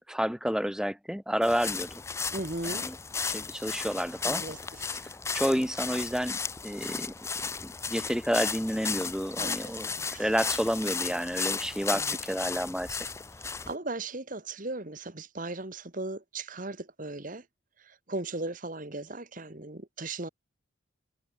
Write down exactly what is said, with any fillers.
fabrikalar özellikle ara vermiyordu. Hı hı. Yani şeyde çalışıyorlardı falan. Evet. Çoğu insan o yüzden, eee, yeteri kadar dinlenemiyordu. Hani, o relaks olamıyordu yani. Öyle bir şey var Türkiye'de hâlâ maalesef. Ama ben şeyi de hatırlıyorum mesela biz bayram sabahı çıkardık böyle komşuları falan gezerken, hani, taşınan